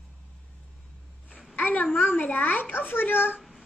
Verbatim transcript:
أنا ما ملاك أفرو